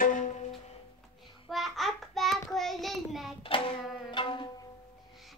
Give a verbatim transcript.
وأكبر كل المكان.